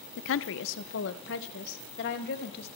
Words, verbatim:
The country is so full of prejudice that I am driven to